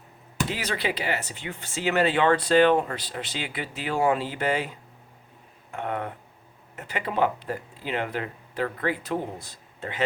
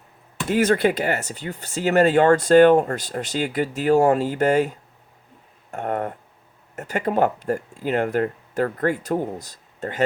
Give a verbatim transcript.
these are kick-ass. If you see them at a yard sale or, or see a good deal on eBay, uh, pick them up. That you know they're they're great tools. They're heavy.